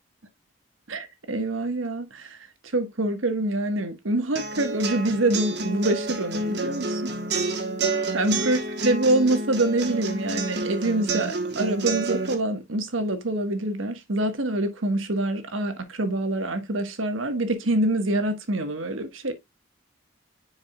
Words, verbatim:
Eyvah ya! Çok korkarım yani. Muhakkak o da bize de bulaşır onun, biliyor musun? Yani proje ödevi olmasa da ne bileyim yani evimize, arabamıza falan musallat olabilirler. Zaten öyle komşular, a akrabalar, arkadaşlar var. Bir de kendimiz yaratmayalım öyle bir şey.